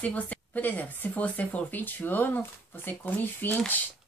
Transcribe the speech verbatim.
Se você, por exemplo, se você for vinte anos, você come vinte.